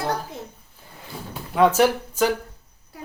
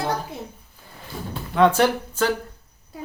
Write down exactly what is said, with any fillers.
हा चल चल